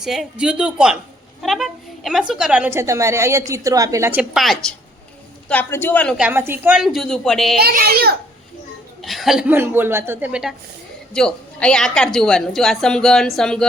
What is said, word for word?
છે જુદું કોણ, બરાબર. એમાં શું કરવાનું છે તમારે? અહીંયા ચિત્રો આપેલા છે પાંચ, તો આપણે જોવાનું કે આમાંથી કોણ જુદું પડે. મને બોલવા તો તે બેટા જો અહીંયા આકાર જોવાનું. જો આ સમગણ સમગણ